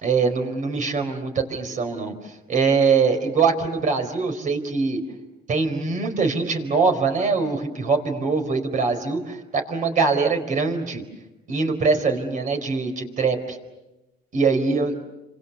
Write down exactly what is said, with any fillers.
é, não, não me chama muita atenção, não. É, igual aqui no Brasil, eu sei que tem muita gente nova, né? O hip hop novo aí do Brasil tá com uma galera grande indo para essa linha, né? De, de trap. E aí eu